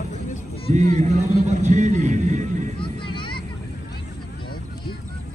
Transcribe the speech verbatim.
di Calabria Marcelli.